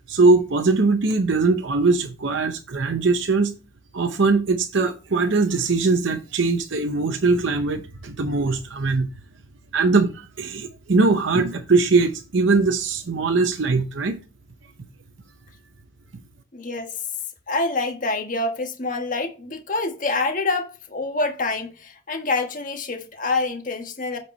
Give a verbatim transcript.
So, positivity doesn't always require grand gestures. Often, it's the quietest decisions that change the emotional climate the most. I mean, and the you know heart appreciates even the smallest light, right? Yes, I like the idea of a small light because they added up over time and gradually shift our intentional